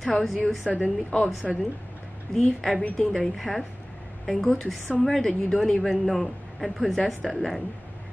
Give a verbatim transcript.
tells you suddenly, all of a sudden, leave everything that you have and go to somewhere that you don't even know and possess that land.